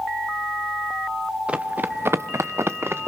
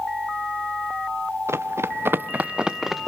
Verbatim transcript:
(no speech)